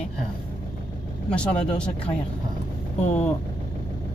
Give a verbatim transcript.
masalah dosa kaya. Oh